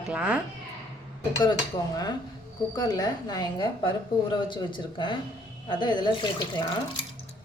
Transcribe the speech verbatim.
பார்க்கலாம். குக்கர் வச்சுக்கோங்க. குக்கரில் நான் எங்கள் பருப்பு ஊற வச்சு வச்சுருக்கேன், அதை இதில் சேர்த்துக்கலாம்.